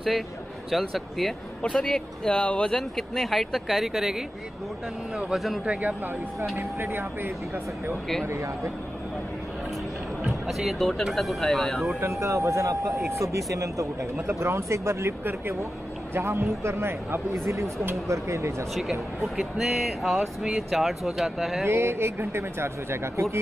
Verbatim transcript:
से चल सकती है। और सर ये वजन कितने हाइट तक कैरी करेगी? ये दो टन वजन उठाएगी आप ना। इसका नेम प्लेट यहाँ पे दिखा सकते हो। ओके, यहाँ पे अच्छा ये दो टन तक उठाएगा। यहाँ दो टन का वजन आपका एक सौ बीस एम एम तक उठाएगा। मतलब ग्राउंड से एक बार लिफ्ट करके वो जहाँ मूव करना है आप इजीली उसको मूव करके ले जा सकते हैं। ठीक है, वो कितने आवर्स में ये चार्ज हो जाता है? ये एक घंटे में चार्ज हो जाएगा क्योंकि